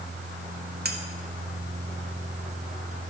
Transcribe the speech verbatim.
(no speech)